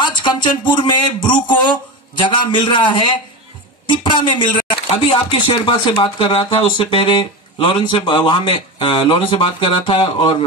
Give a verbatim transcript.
आज कंचनपुर में ब्रू को जगह मिल रहा है, तिपरा में मिल रहा है। अभी आपके शेरबाज से बात कर रहा था, उससे पहले लॉरेंस से वहां में लॉरेंस से बात कर रहा था और